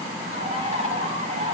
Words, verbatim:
(no speech)